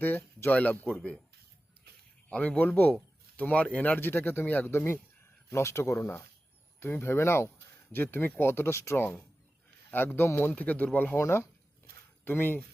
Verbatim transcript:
জয়লাভ করবে। আমি বলবো তোমার এনার্জিটাকে তুমি একদমই নষ্ট করো না। তুমি ভেবে নাও যে তুমি কতটা স্ট্রং, একদম মন থেকে দুর্বল হও না। তুমি